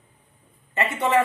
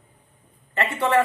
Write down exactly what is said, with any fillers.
একই তলে